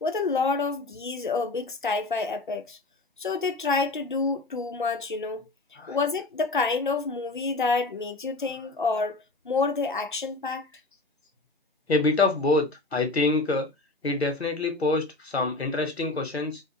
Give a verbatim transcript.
with a lot of these uh, big sci-fi epics. So they try to do too much, you know. Was it the kind of movie that makes you think, or more the action packed? A bit of both. I think uh, it definitely posed some interesting questions